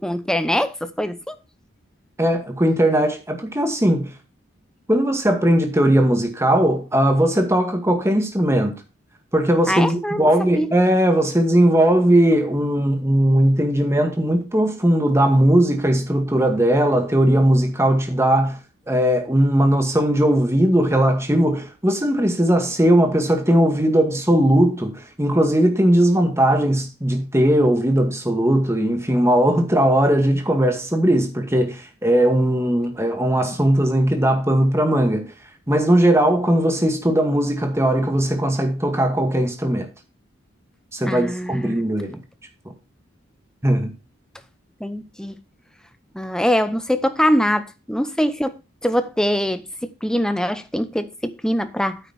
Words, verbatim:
Com internet, essas coisas assim? É, com internet. É porque assim, quando você aprende teoria musical, ah, você toca qualquer instrumento. Porque Ah, você é? Ah, não desenvolve, sabia. é, você desenvolve um, um entendimento muito profundo da música, a estrutura dela, a teoria musical te dá, é, uma noção de ouvido relativo. Você não precisa ser uma pessoa que tem ouvido absoluto. Inclusive, tem desvantagens de ter ouvido absoluto. Enfim, uma outra hora a gente conversa sobre isso, porque é um, é um assunto assim, que dá pano para manga. Mas, no geral, quando você estuda música teórica, você consegue tocar qualquer instrumento. Você vai Ah, descobrindo ele. Tipo. entendi. Ah, é, eu não sei tocar nada. Não sei se eu, se eu vou ter disciplina, né? Eu acho que tem que ter disciplina para